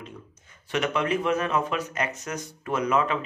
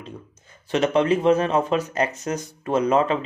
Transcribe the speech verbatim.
So the public version offers access to a lot of